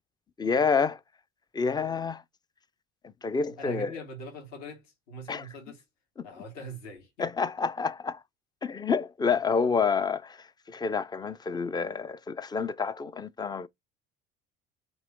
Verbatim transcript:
ياه! ياه! أنت جِبت أنا جات لي أمّا الدماغ انفجرت وماسك المسدس، عملتها إزاي؟ لأ، هو في خِدَع كمان في ال في الأفلام بتاعته، أنت